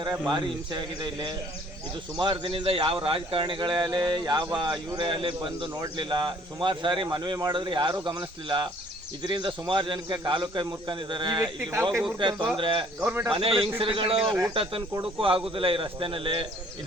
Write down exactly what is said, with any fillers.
ಭಾರಿ ಹಿಂಸೆ ಆಗಿದೆ ಇಲ್ಲಿ. ಇದು ಸುಮಾರು ದಿನದಿಂದ ಯಾವ ರಾಜಕಾರಣಿಗಳೇ ಆಗಲಿ ಯಾವ ಇವರೇ ಆಗಲಿ ಬಂದು ನೋಡಲಿಲ್ಲ. ಸುಮಾರು ಸಾರಿ ಮನವಿ ಮಾಡಿದ್ರೆ ಯಾರೂ ಗಮನಿಸಲಿಲ್ಲ. ಇದರಿಂದ ಸುಮಾರು ಜನಕ್ಕೆ ಕಾಲು ಕೈ ಮುರ್ಕೊಂಡಿದ್ದಾರೆ. ಇಲ್ಲಿ ಹೋಗೋಕೆ ತೊಂದರೆ, ಮನೆ ಹೆಂಗಸರುಗಳು ಊಟ ತಂದು ಕೊಡೋಕ್ಕೂ ಆಗುದಿಲ್ಲ ಈ ರಸ್ತೆನಲ್ಲಿ.